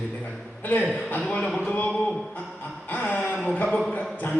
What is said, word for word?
അല്ലേ? അതുപോലെ കൊണ്ടുപോകൂ മുഖബുക്ക്